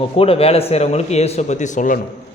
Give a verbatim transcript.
கூட வேலை செய்கிறவங்களுக்கு இயேசுவை பற்றி சொல்லணும்.